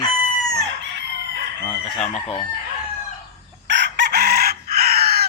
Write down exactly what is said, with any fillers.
Mga kasama ko.